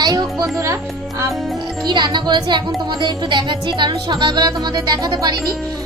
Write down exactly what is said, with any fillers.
যাই হোক বন্ধুরা, কি রান্না করেছে এখন তোমাদের একটু দেখাচ্ছি, কারণ সকালবেলা তোমাদের দেখাতে পারিনি।